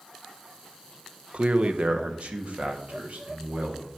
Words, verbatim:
Clearly, there are two factors in will.